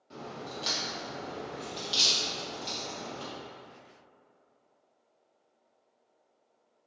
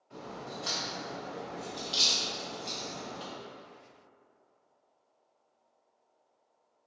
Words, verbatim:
(no speech)